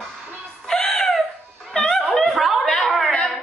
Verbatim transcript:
I'm so proud of her.